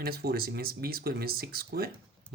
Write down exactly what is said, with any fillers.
minus four a c means b square means six square